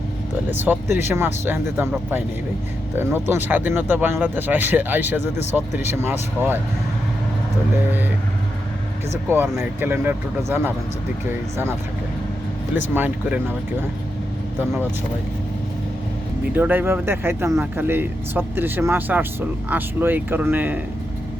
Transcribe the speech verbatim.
তাহলে ছত্রিশে মাছ তো এখান থেকে আমরা পাই নাই ভাই। তো নতুন স্বাধীনতা বাংলাদেশ আইসে আইসা যদি ছত্রিশে মাছ হয় তাহলে কিছু করার নেই। ক্যালেন্ডার টুটো জানাবেন যদি কেউ জানা থাকে, প্লিজ মাইন্ড করে নেবে কেউ। হ্যাঁ, ধন্যবাদ সবাই। ভিডিওটা এইভাবে দেখাইতাম না, খালি ছত্রিশে মাস আসল আসলো এই কারণে